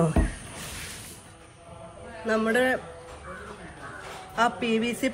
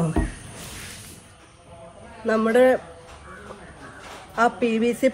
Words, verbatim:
നമ്മുടെ ആ P V C